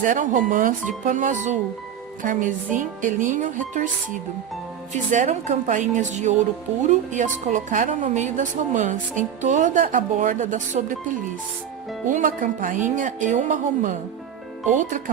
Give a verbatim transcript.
Fizeram romãs de pano azul, carmesim e linho retorcido. Fizeram campainhas de ouro puro e as colocaram no meio das romãs, em toda a borda da sobrepeliz. Uma campainha e uma romã. Outra